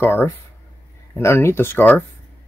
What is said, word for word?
scarf, and underneath the scarf